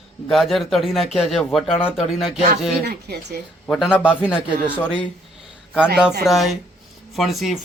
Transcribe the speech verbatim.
ગાજર તળી નાખ્યા છે, વટાણા તળી નાખ્યા છે, વટાણા બાફી નાખ્યા છે, સોરી, કાંદા ફ્રાય, ફણસી